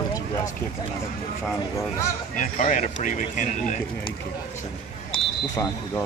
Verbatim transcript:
Let you guys kick and I think we're fine regardless. Yeah, Carr had a pretty week handed today. Yeah, he kicked. So we're fine regardless.